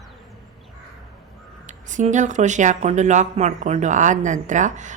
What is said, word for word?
single crochet ಹಾಕ್ಕೊಂಡು lock ಮಾಡಿಕೊಂಡು ಆದ ನಂತರ